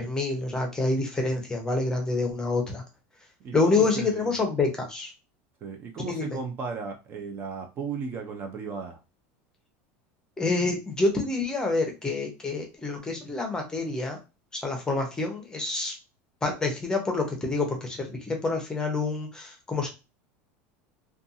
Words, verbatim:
mil, o sea, que hay diferencias, ¿vale? Grandes de una a otra. Lo único que sí que tenemos son becas. Sí. ¿Y cómo se compara eh, la pública con la privada? Eh, yo te diría, a ver, que, que lo que es la materia, o sea, la formación es parecida por lo que te digo, porque se rige por al final un, como